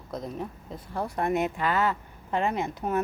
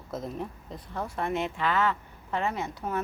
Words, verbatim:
거든요. 그래서 하우스 안에 다 바람이 안 통하는